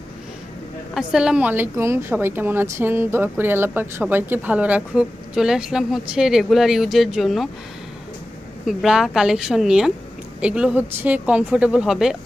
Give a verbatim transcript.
আসসালামু আলাইকুম, সবাই কেমন আছেন? দোয়া করি আল্লাহ পাক সবাইকে ভালো রাখুক। চলে আসলাম হচ্ছে রেগুলার ইউজের জন্য ব্রা কালেকশন নিয়ে। এগুলো হচ্ছে কমফোর্টেবল হবে,